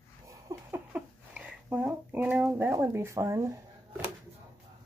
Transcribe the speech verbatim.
Well, you know, that would be fun.